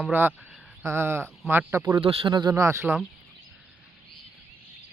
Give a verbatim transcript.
আমরা মাঠটা পরিদর্শনের জন্য আসলাম।